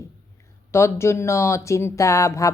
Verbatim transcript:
তজ্জন্য চিন্তা ভাব